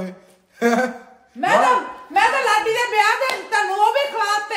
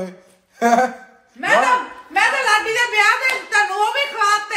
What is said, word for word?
मैं तो मैं तो लाडी दे ब्याह दे तन्नू वो भी खवाते